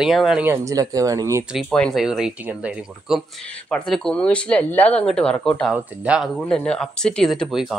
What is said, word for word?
ഞാൻ വേണമെങ്കിൽ അഞ്ചിലൊക്കെ വേണമെങ്കിൽ ത്രീ പോയിൻറ്റ് ഫൈവ് റേറ്റിംഗ് എന്തായാലും കൊടുക്കും. പടത്തിൽ കൊമേഴ്ഷ്യൽ അല്ലാതെ അങ്ങോട്ട് വർക്കൗട്ട് ആവത്തില്ല. അതുകൊണ്ട് തന്നെ അപ്സെറ്റ് ചെയ്തിട്ട് പോയി